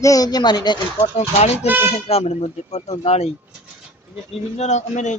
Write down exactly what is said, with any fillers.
যে যে মানে এটা কত গাড়ি চলতেছে গ্রামের মধ্যে, কত গাড়ি, যে বিভিন্ন রকমের